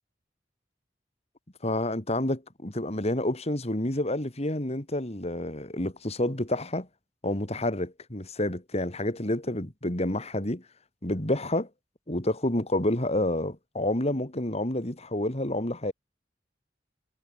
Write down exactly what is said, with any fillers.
فانت عندك بتبقى مليانه اوبشنز، والميزه بقى اللي فيها ان انت ال- الاقتصاد بتاعها هو متحرك مش ثابت. يعني الحاجات اللي انت بت- بتجمعها دي بتبيعها وتاخد مقابلها آه، عمله، ممكن العمله دي تحولها لعمله حقيقيه.